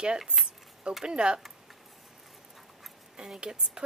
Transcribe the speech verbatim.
gets opened up and it gets put